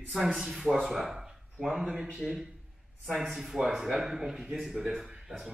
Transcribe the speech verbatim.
cinq six fois sur la pointe de mes pieds, cinq six fois, et c'est là le plus compliqué, c'est peut-être la